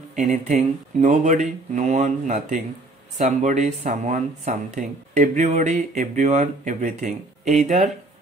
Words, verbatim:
anything, nobody, no one, nothing, somebody, someone, something, everybody, everyone, everything. Either